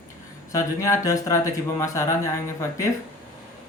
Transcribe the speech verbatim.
Selanjutnya ada strategi pemasaran yang efektif.